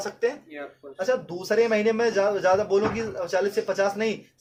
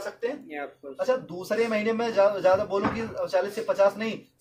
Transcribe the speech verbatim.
सकते हैं। अच्छा, दूसरे महीने में ज्यादा बोलूं कि चालीस से पचास नहीं,